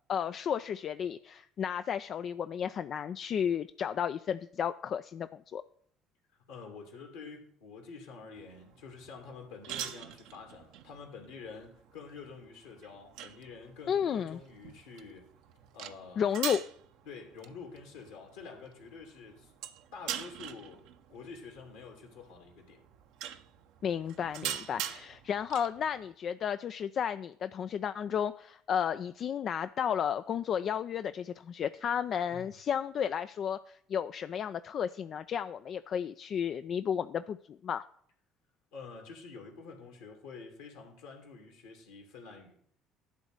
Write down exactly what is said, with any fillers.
呃硕士学历拿在手里，我们也很难去找到一份比较可行的工作。呃，我觉得对于国际上而言，就是像他们本地人一样去发展，他们本地人更热衷于社交，本地人更热衷于去、嗯、呃融入，对，融入跟社交，这两个绝对是大多数国际学生没有去做好的一个点。明白明白。然后那你觉得就是在你的同学当中，呃，已经拿到了工作邀约的这些同学，他们相对来说有什么样的特性呢？这样我们也可以去弥补我们的不足嘛。呃，就是有一部分同学会非常专注于学习芬兰语，